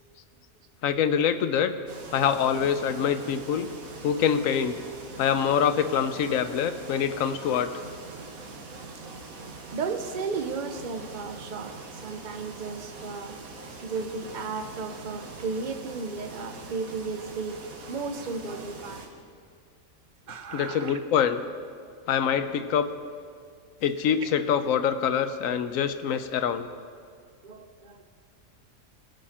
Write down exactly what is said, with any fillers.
I can relate to that. I have always admired people who can paint. I am more of a clumsy dabbler when it comes to art. Don't sell yourself uh, short. Sometimes just, uh, just the act of uh, creating, uh, creating is the most important part. That's a good point. I might pick up a cheap set of watercolors and just mess around.